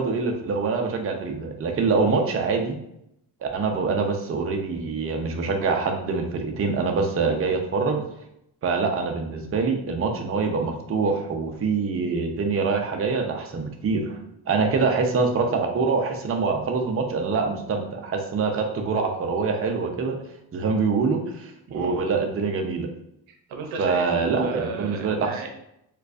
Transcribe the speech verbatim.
برضه ايه اللي لو انا بشجع الفريق ده، لكن لو ماتش عادي انا ب... انا بس اوريدي مش بشجع حد من فرقتين، انا بس جاي اتفرج. فلا انا بالنسبه لي الماتش ان هو يبقى مفتوح وفي الدنيا رايحه جايه ده احسن بكتير. انا كده احس ان انا اتفرجت على كوره، واحس ان انا لما اخلص الماتش انا لا مستمتع، حاسس ان انا خدت جرعه كرويه حلوه كده زي ما بيقولوا، مم. ولا الدنيا جميله. طب انت شايف فلا بالنسبه لي ده احسن.